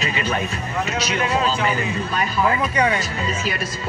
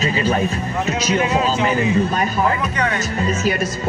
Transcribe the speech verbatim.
Picket life to cheer for our men in blue. My heart is here to support.